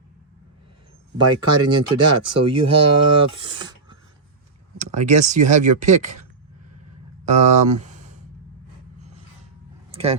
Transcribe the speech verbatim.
by cutting into that. So you have, I guess you have your pick. Um, okay.